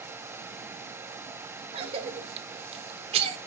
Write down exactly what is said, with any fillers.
(no speech)